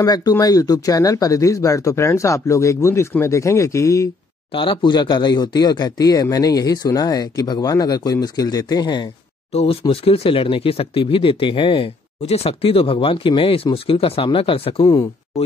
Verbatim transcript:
Back to my YouTube channel परिधीज bad. तो friends, आप लोग एक बूंद इश्क में देखेंगे कि तारा पूजा कर रही होती है और कहती है, मैंने यही सुना है कि भगवान अगर कोई मुश्किल देते हैं तो उस मुश्किल से लड़ने की शक्ति भी देते हैं। मुझे शक्ति दो भगवान की मैं इस मुश्किल का सामना कर सकूं।